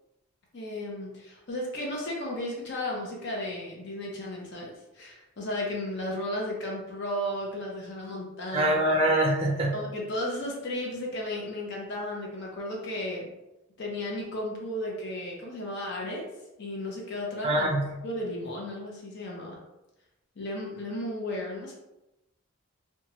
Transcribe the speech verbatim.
Em, o sea, es que no sé, como que yo escuchaba la música de Disney Channel, ¿sabes? O sea, de que las rolas de Camp Rock, las de Hannah Montana, Ah, como que todos esos trips de que me, me encantaban, de que me acuerdo que tenía en mi compu de que, ¿cómo se llamaba? Ares y no sé qué otra, la- ah, algo de limón, algo así se llamaba. Lem, Lemonware, no sé.